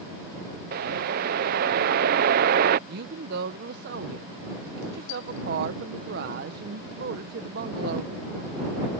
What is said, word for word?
You can go to Lasonia, get yourself a car from the garage, and motor to the bungalow.